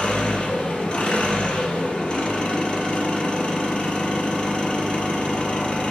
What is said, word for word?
(no speech)